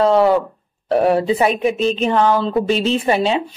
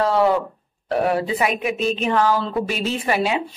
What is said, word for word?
decide करती है कि हाँ उनको बेबीज करना है,